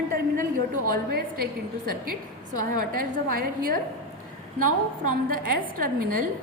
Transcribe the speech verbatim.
terminal you have to always take into circuit. So I have attached the wire here. Now from the S terminal